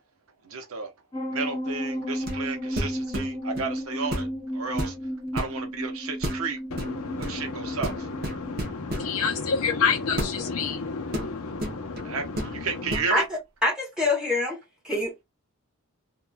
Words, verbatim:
just a mental thing, discipline, consistency. I gotta stay on it, or else I don't want to be up shit's creek when shit goes south. Can y'all still hear Mike? Or it's just me? I, you can, can you hear me? I can, I can still hear him. Can you?